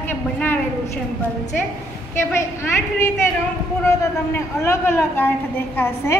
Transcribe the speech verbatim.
કે બનાવેલું સેમ્પલ છે કે ભાઈ આઠ રીતે રંગ પૂરો તો તમને અલગ અલગ આઠ દેખાશે,